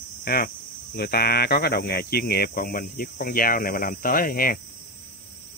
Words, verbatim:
ha. Người ta có cái đầu nghề chuyên nghiệp, còn mình với con dao này mà làm tới ha.